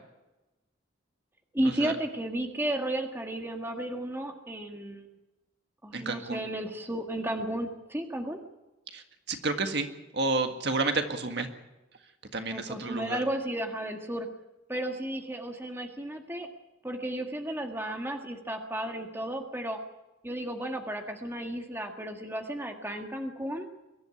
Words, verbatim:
Y Ujú. fíjate que vi que Royal Caribbean va a abrir uno en, ay, En no sé, Cancún. en el su en Cancún, ¿sí, Cancún? Sí, creo que sí, o seguramente Cozumel, que también O es otro Cozumel, lugar. algo así de ajá, del sur. Pero sí dije, o sea, imagínate, porque yo fui al de las Bahamas y está padre y todo, pero yo digo, bueno, pero acá es una isla, pero si lo hacen acá en Cancún